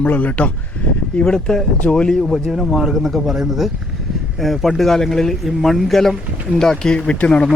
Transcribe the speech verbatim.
നമ്മളല്ല കേട്ടോ. ഇവിടുത്തെ ജോലി ഉപജീവന മാർഗം എന്നൊക്കെ പറയുന്നത് പണ്ട് കാലങ്ങളിൽ ഈ മൺകലം ഉണ്ടാക്കി വിറ്റ് നടന്നു